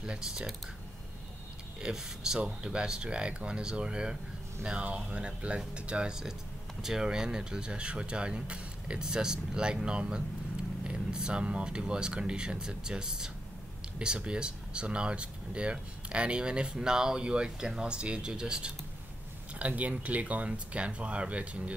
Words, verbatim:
let's check if so the battery icon is over here. Now when I plug the charge jar in, it will just show charging. It's just like normal. In some of the worst conditions it just disappears. So now it's there, and even if now you cannot see it, you just again click on scan for hardware changes.